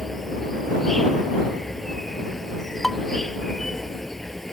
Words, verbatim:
(no speech)